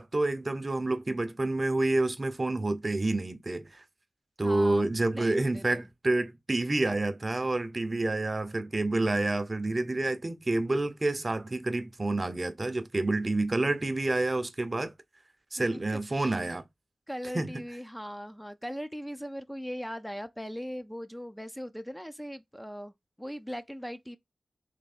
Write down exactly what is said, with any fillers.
तो एकदम जो हम लोग की बचपन में हुई है उसमें फोन होते ही नहीं थे। तो हाँ जब नहीं थे। इनफैक्ट टीवी आया था, और टीवी आया फिर केबल आया, फिर धीरे धीरे आई थिंक केबल के साथ ही करीब फोन आ गया था। जब केबल टीवी, कलर टीवी आया उसके बाद सेल फोन आया। कलर टीवी, हाँ हाँ, कलर टीवी से मेरे को ये याद आया, पहले वो जो वैसे होते थे ना ऐसे, अ, वही ब्लैक एंड वाइट